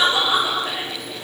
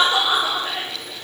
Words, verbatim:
(no speech)